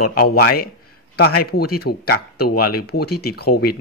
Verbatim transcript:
ดเอาไว้ก็ให้ผู้ที่ถูกกักตัวหรือผู้ที่ติดโควิด